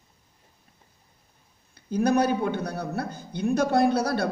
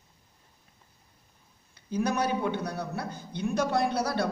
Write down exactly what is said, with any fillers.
இந்த மாதிரி போட்டிருந்தாங்க அப்படின்னா இந்த பாயிண்ட்ல தான்